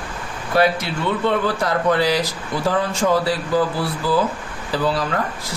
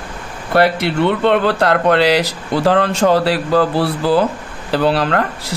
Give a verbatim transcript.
কয়েকটি রুল পড়ব, তারপরে উদাহরণ সহ দেখব, বুঝবো এবং আমরা